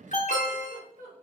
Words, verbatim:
(no speech)